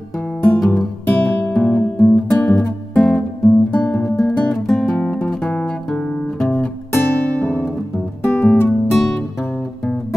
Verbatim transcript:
(no speech)